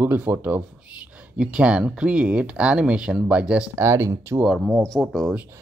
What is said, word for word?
Google Photos, you can create animation by just adding two or more photos